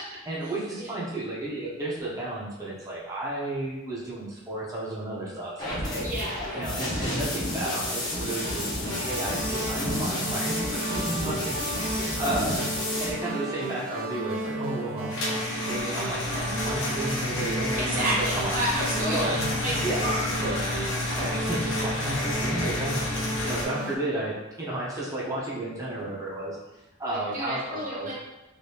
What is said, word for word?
And which is fine too, like, it it there's the balance, but it's like, I was doing sports, I was doing other stuff, so it's like, you know, and and nothing bad on it, it's really cool, you know, hey guys, good time, fun, fun. Uh, and kind of the same background too, where it's like, "Oh, well, um, dating," I'm like, "Man, why aren't you dating anybody else?" Exactly, oh, absolutely. Yeah, so, you know, God forbid, I you know, it's just like watching Ben ten or whatever it was, Like, um, dude, I I was totally probably went